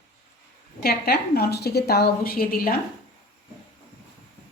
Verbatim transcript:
একটা ননস্টিকের তাওয়া বসিয়ে দিলাম।